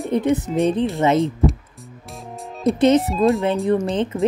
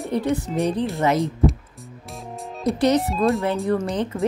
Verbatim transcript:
It is very ripe. It tastes good when you make with